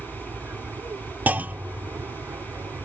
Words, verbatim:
(no speech)